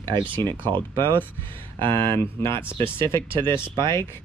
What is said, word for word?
I've seen it called both. Um, not specific to this bike,